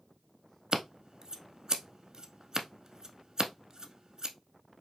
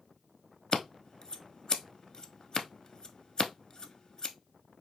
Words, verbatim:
(no speech)